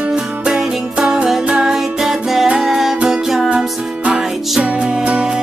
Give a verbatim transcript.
waiting for a light that never comes. I change.